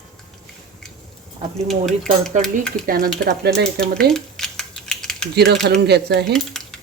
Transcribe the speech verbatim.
आपली मोहरी तडतडली की त्यानंतर आपल्याला याच्यामध्ये जिरं घालून घ्यायचं आहे.